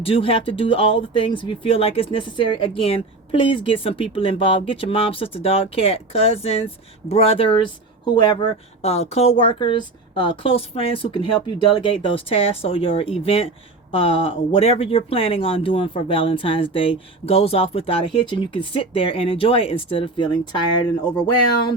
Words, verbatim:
do have to do all the things if you feel like it's necessary. Again, please get some people involved. Get your mom, sister, dog, cat, cousins, brothers, whoever, uh, co-workers, uh, close friends who can help you delegate those tasks so your event, uh, whatever you're planning on doing for Valentine's Day, goes off without a hitch, and you can sit there and enjoy it instead of feeling tired and overwhelmed